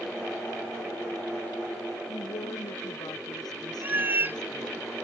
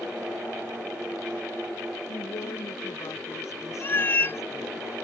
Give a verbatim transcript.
He warned the Kibakis and stopped his